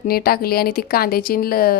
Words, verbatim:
नी टाकली आणि ती कांद्याची ल